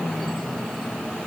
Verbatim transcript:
(no speech)